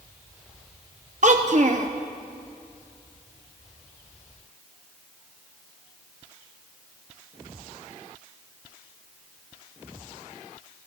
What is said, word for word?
Anchor.